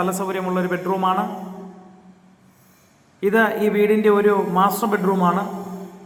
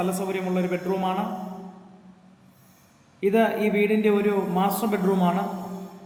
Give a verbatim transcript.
നല്ല സൗകര്യമുള്ള ഒരു ബെഡ്റൂമാണ് ഇത്. ഈ വീടിൻ്റെ ഒരു മാസ്റ്റർ ബെഡ്റൂമാണ്.